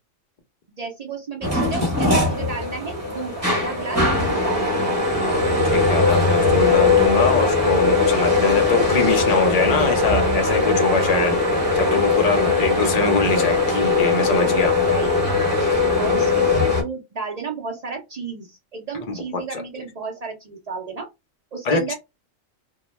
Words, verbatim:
जैसे वो इसमें मिक्स हो जाए उसके अंदर मुझे डालना है दूध, आधा ग्लास दूध डालना है। ठीक है, आधा ग्लास दूध डाल दूंगा और उसको कुछ लगता है तो क्रीमिश ना हो जाए ना, ऐसा ऐसा ही कुछ होगा शायद, जब तो वो पूरा एक दूसरे में घुल नहीं जाए। ठीक है, मैं समझ गया। और इसके अंदर डाल देना बहुत सारा चीज, एकदम चीजी करने के लिए बहुत सारा चीज डाल देना उसके अंदर।